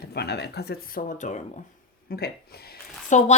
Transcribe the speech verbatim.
in front of it because it's so adorable. Okay, so one